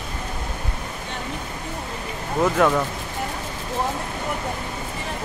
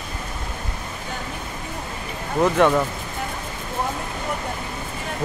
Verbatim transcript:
गर्मी कितनी हो रही है बहुत ज़्यादा।